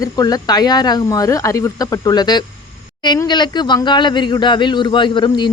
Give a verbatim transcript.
எதிர்கொள்ள தயாராகுமாறு அறிவுறுத்தப்பட்டுள்ளது. தென்கிழக்கு வங்காள விரிகுடாவில் உருவாகி வரும்